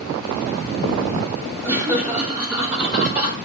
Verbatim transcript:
(no speech)